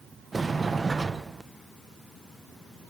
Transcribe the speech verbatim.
(no speech)